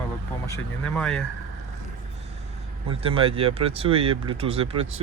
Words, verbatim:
По машині немає. Мультимедіа працює, блютузи працюють.